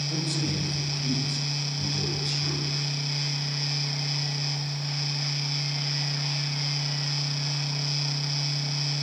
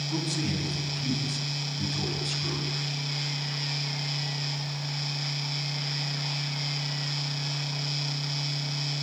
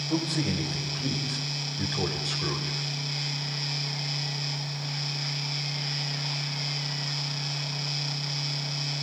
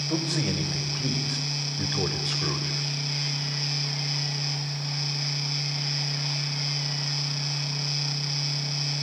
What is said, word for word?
Don't say anything, please, retorted Scrooge.